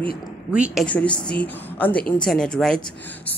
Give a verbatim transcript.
we we actually see on the internet, right?